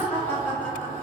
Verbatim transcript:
(no speech)